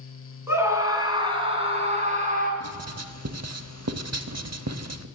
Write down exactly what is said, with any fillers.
(no speech)